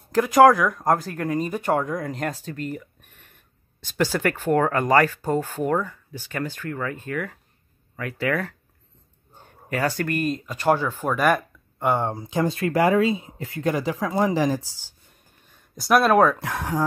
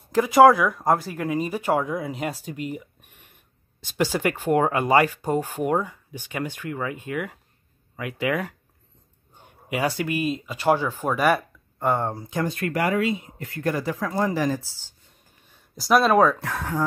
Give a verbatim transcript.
Get a charger. Obviously, you're going to need a charger, and it has to be specific for a LiFePO four. This chemistry right here, right there. It has to be a charger for that um, chemistry battery. If you get a different one, then it's it's not going to work. Uh,